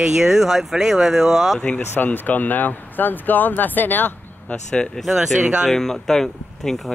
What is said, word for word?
You, hopefully, whoever you are. I think the sun's gone now. Sun's gone, that's it now? That's it. It's not going to see the gun. Doom. I don't think I